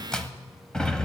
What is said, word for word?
(no speech)